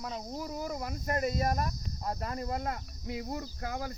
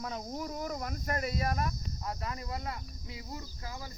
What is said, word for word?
మన ఊరు ఊరు వన్ సైడ్ వేయాలా. దానివల్ల మీ ఊరికి కావాల్సిన